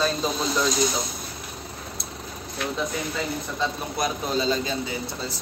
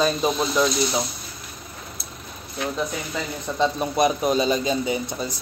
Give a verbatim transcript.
tayong double door dito. So at the same time yung sa tatlong kwarto lalagyan din, tsaka